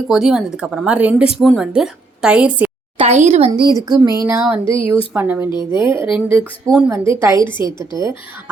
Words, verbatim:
கொதி வந்ததுக்கப்புறமா ரெண்டு ஸ்பூன் வந்து தயிர் சே தயிர் வந்து இதுக்கு மெயினாக வந்து யூஸ் பண்ண வேண்டியது. ரெண்டு ஸ்பூன் வந்து தயிர் சேர்த்துட்டு